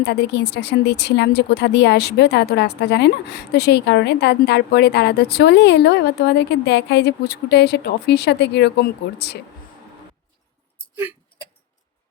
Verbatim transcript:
তাদেরকে ইনস্ট্রাকশন দিচ্ছিলাম যে কোথা দিয়ে আসবে, তারা তো রাস্তা জানে না, তো সেই কারণে তারপরে তারা তো চলে এলো। এবার তোমাদেরকে দেখাই যে পুচকুটা এসে টফির সাথে কীরকম করছে।